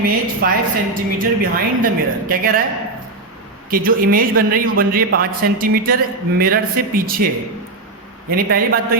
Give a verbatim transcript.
Image five centimetre behind the mirror. क्या कह रहा है कि जो इमेज बन रही है वो बन रही है पाँच सेंटीमीटर मिरर से पीछे। यानी पहली बात तो